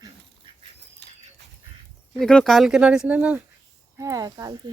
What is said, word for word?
এগুলো কালকে নাড়িয়েছিলে না? হ্যাঁ কালকে।